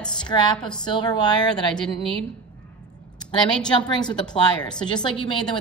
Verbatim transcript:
scrap of silver wire that I didn't need. And I made jump rings with the pliers. So just like you made them with